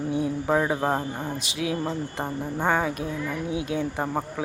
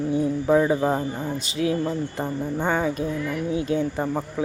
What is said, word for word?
ನೀನು ಬಡವ, ನಾನು ಶ್ರೀಮಂತ, ನನಗೆ ನನಗೆ ಅಂತ ಮಕ್ಕಳು